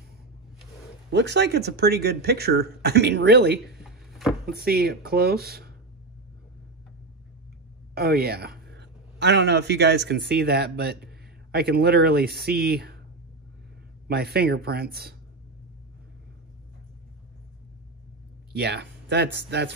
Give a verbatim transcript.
Looks like it's a pretty good picture. I mean, really. Let's see up close. Oh yeah. I don't know if you guys can see that, but I can literally see my fingerprints. Yeah, that's that's